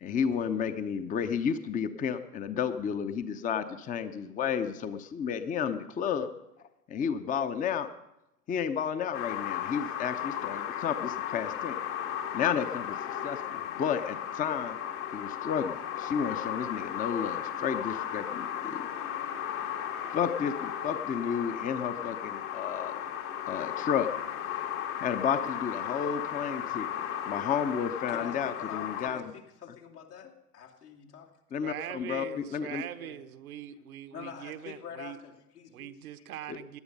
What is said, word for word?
and he wasn't making any bread. He used to be a pimp and a dope dealer, but he decided to change his ways. And so when she met him in the club, and he was balling out, he ain't balling out right now. He was actually starting the company. This is past tense. Now that company's successful, but at the time, he was struggling. She wasn't showing this nigga no love. Straight disrespect from the dude. Fuck this, fuck the dude in her fucking uh, uh, truck. Had about to do the whole plane ticket. My homeboy found out because when we got him. Something about that after you talk? Let me, Travis, bro. Let me, Travis, we, we, no, we no, give it, right we, we just kind of get.